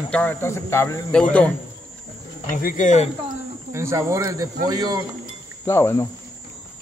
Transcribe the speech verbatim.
Está, está aceptable. ¿Te gustó? Así que en sabores de pollo. Está bueno.